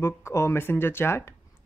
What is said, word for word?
book or messenger chat.